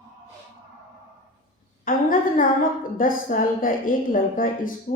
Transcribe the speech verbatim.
अंगद नामक दस साल का एक लड़का स्कूल